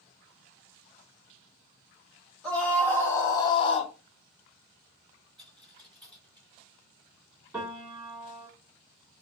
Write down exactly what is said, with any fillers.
(no speech)